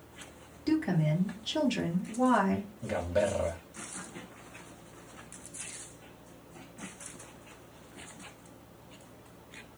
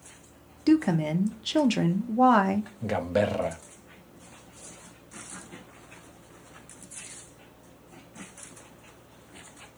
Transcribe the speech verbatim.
Do come in. Children, why? Gamberra.